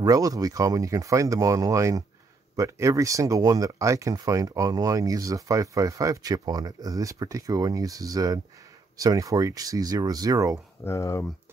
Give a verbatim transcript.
relatively common. You can find them online, but every single one that I can find online uses a five five five chip on it. This particular one uses a seventy-four H C zero zero. Um,